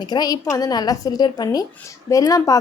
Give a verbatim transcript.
நினைக்கிறேன். இப்போ வந்து நல்லா ஃபில்டர் பண்ணி வெல்லம் பாகு